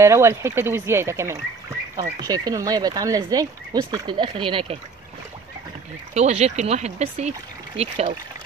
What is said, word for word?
روق الحته دي وزياده كمان اهو. شايفين الميه بقت عامله ازاي؟ وصلت للاخر هناك اهي. هو جيركن واحد بس ايه يكفي قوي.